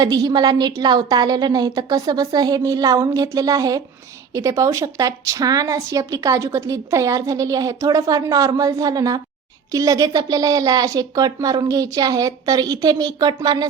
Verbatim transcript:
कधीही मला नीट लावता आलेलं नाही, तर कसं बसं हे मी लावून घेतलेलं आहे. इथे पाहू शकता छान अशी आपली काजू कतली तयार झालेली आहे. थोडंफार नॉर्मल झालं ना की लगेच आपल्याला याला असे कट मारून घ्यायचे आहेत. तर इथे मी कट मारण्यासाठी